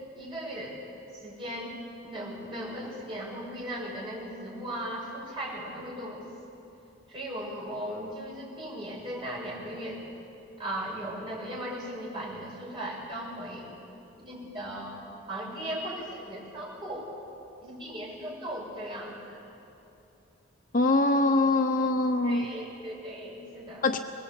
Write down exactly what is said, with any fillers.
一个月的时间，冷冷的时间，然后会让你的那个植物啊、蔬菜可能会冻死。所以我们我们就是避免在那两个月啊、呃、有那个，要么就是你把你的蔬菜搬回你的房间或者是你的仓库，就是避免说冻这样子。哦，对对对，是的。